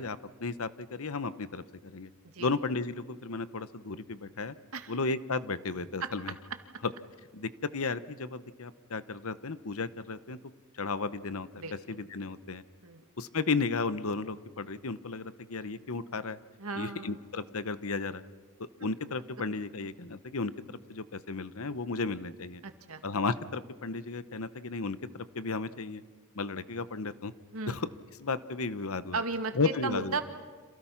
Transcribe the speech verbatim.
आप अपने हिसाब से करिए, हम अपनी तरफ से करेंगे। जी। दोनों पंडित जी लोग को फिर मैंने थोड़ा-सा दूरी पे बैठाया, वो लोग एक साथ बैठे हुए थे असल में। और दिक्कत ये आ रही थी जब अब देखिए आप क्या कर रहे होते हैं ना, पूजा कर रहे होते हैं तो चढ़ावा भी देना होता है, पैसे बिल्कुल। भी देने होते हैं। हुँ। उसमें भी निगाह उन दोनों लोग की पड़ रही थी, उनको लग रहा था कि यार ये क्यों उठा रहा है, ये हाँ। इनकी तरफ से अगर दिया जा रहा है। तो उनकी तरफ के पंडित जी का ये कहना था कि उनकी तरफ से जो पैसे मिल रहे हैं, वो मुझे मिलने चाहिए। अच्छा। और हमारी तरफ के पंडित जी का कहना था कि नहीं उनकी तरफ के भी हमें चाहिए, मैं लड़के का पंडित हूँ। तो हुँ। इस बात पे भी विवाद हुआ, अब ये बहुत मतभेद का विवाद मुद्दा हुआ।